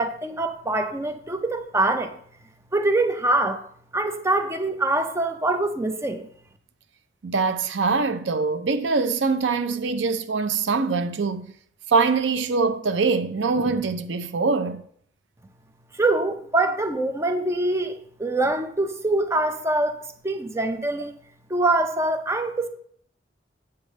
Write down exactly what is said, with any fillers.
expecting our partner to be the parent we didn't have and start giving ourselves what was missing. That's hard though, because sometimes we just want someone to finally show up the way no one did before. True, but the moment we learn to soothe ourselves, speak gently to ourselves, and to